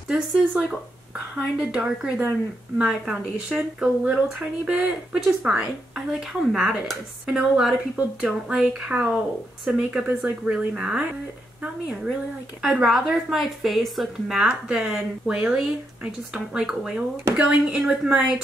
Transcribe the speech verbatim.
This is like kind of darker than my foundation, like a little tiny bit, which is fine. I like how matte it is. I know a lot of people don't like how some makeup is like really matte, but not me. I really like it. I'd rather if my face looked matte than oily. I just don't like oil. Going in with my